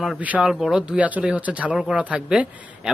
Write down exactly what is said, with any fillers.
বিশাল বড় দুই আঁচলে হচ্ছে ঝালর করা থাকবে।